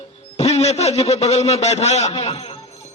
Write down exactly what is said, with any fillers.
फिर नेताजी को बगल में बैठाया